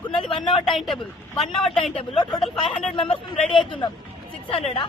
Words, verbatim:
ఉన్నది one hour time table one hour time table లో total five hundred members మేము ready అవుతున్నాం. Six హండ్రెడా